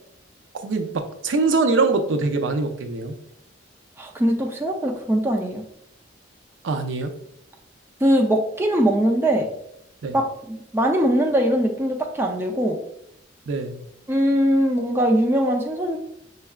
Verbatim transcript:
거기 막 생선 이런 것도 되게 많이 먹겠네요. 아, 근데 또 생각보다 그건 또 아니에요. 아, 아니에요? 그 먹기는 먹는데 네. 막 많이 먹는다 이런 느낌도 딱히 안 들고 네. 음 뭔가 유명한 생선